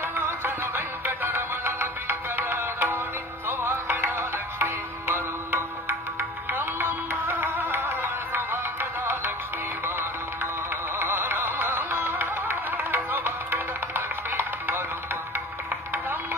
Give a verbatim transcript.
(no speech)